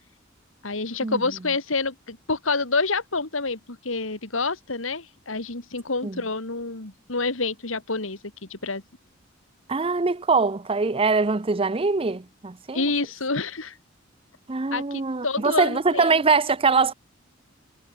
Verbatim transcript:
Aí a gente acabou se Uhum. conhecendo por causa do Japão também, porque ele gosta, né? A gente se Sim. encontrou num, num evento japonês aqui de Brasília. Ah, me conta. E era evento de anime? Assim, Isso, essas... aqui Ah, todo você, ano você também tem. veste aquelas